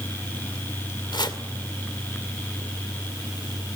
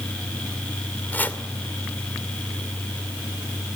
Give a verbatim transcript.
(no speech)